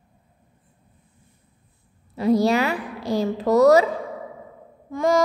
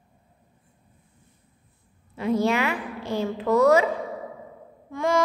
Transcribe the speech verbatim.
અહીંયા M for